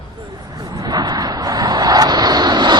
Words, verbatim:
(no speech)